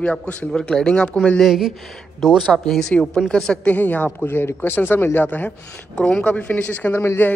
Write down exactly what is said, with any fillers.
भी आपको silver cladding आपको मिल जाएगी। डोर्स आप यहीं से ओपन कर सकते हैं। यहाँ आपको जो है रिक्वेस्ट सेंसर मिल जाता है। क्रोम का भी फिनिश इसके अंदर मिल जाएगा।